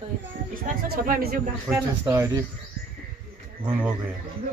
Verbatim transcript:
पापा मुझे घुम्नु गयो।